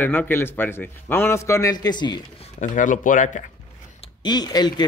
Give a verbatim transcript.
¿no? ¿Qué les parece? Vámonos con el que sigue. Vamos a dejarlo por acá. Y el que